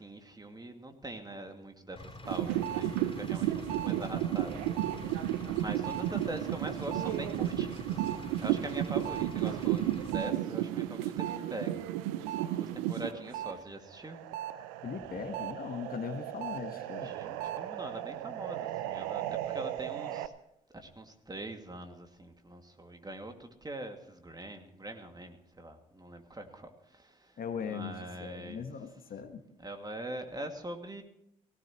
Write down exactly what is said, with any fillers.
Sim, em filme não tem, né? Muitos dessas pausas, né? Fica realmente um pouco mais arrastado. Mas todas as séries que eu mais gosto são bem curtinhas. Eu acho que a minha favorita, igual as duas dessas, eu acho que a minha favorita é Fleabag. Duas temporadinhas só, você já assistiu? Fleabag? Não, nunca nem ouvi falar disso. Gente, como não? Ela é bem famosa, assim. Ela, é porque ela tem uns, acho que uns três anos, assim, que lançou. E ganhou tudo que é esses Grammy. Grammy não, Emmy, sei lá, não lembro qual é qual. É o Emmy, essa série. Mas Mas nossa, sério? ela é, é sobre